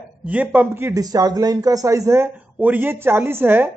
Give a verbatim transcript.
ये पंप की discharge line का साइज है और ये चालीस है